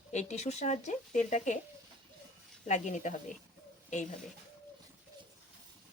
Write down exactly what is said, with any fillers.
এই টিস্যুর সাহায্যে তেলটাকে লাগিয়ে নিতে হবে এইভাবে।